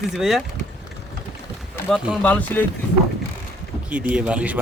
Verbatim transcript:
দিছি ভাইয়া বর্তমান ভালো ছিল কি দিয়ে বালিশ